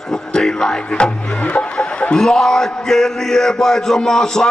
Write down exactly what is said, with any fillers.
कुत्ते लाग लाग के लिए पैसा